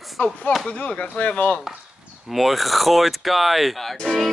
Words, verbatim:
Oh fuck, wat doe ik? Echt zo helemaal. Mooi gegooid, Kai. Ja,